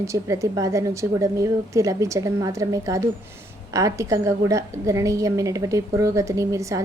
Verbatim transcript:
నుంచి ప్రతి బాధ నుంచి కూడా విముక్తి లభించడం మాత్రమే కాదు, ఆర్థికంగా కూడా గణనీయమైనటువంటి పురోగతిని మీరు సాధి